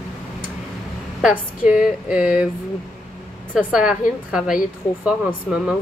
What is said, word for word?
parce que euh, vous, ça sert à rien de travailler trop fort en ce moment.